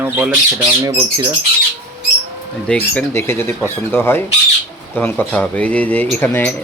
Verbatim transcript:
বলেন সেটা আমিও বলছি না, দেখবেন, দেখে যদি পছন্দ হয় তখন কথা হবে। এই যে এখানে